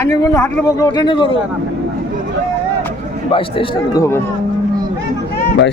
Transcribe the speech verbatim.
আগে কোনো হাটের বকে ওঠেনি গরু বাইশ তেইশটা দুধ হবে।